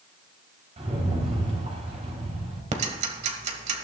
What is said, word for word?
(no speech)